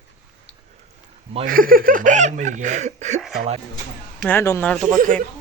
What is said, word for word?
Maymun Melike. Maymun Melike. Salak. Nerede onlar da bakayım.